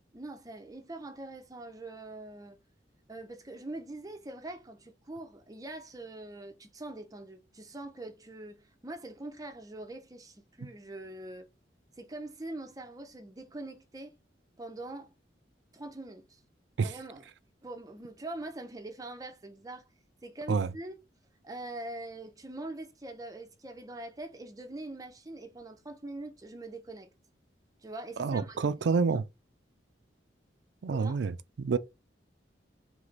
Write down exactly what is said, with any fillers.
Non, c'est hyper intéressant. Je, euh, parce que je me disais, c'est vrai, quand tu cours, il y a ce, tu te sens détendu. Tu sens que tu, moi, c'est le contraire. Je réfléchis plus. Je, c'est comme si mon cerveau se déconnectait pendant trente minutes. Vraiment. Pour- tu vois, moi, ça me fait l'effet inverse. C'est bizarre. C'est comme si Ouais. euh, tu m'enlevais ce qu'il y a de- ce qu'il y avait dans la tête et je devenais une machine et pendant trente minutes, je me déconnecte. Tu vois, et c'est ça, Ah, moi, qui ca- me fait du bien. carrément. Ah Comment? ouais. Bah,